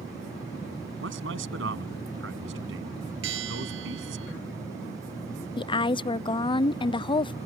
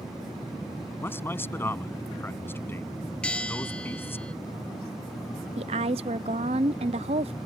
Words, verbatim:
Bless my speedometer, cried Mister Damon. Those beasts. The eyes were gone, and the whole